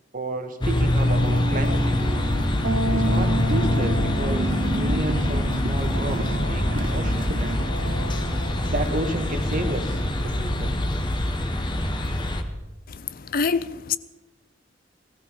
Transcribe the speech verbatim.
Or speaking of about climate change, it's not useless because millions of small drops make an ocean potential. That ocean can save us. And